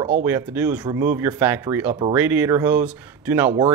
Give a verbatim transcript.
All we have to do is remove your factory upper radiator hose. Do not worry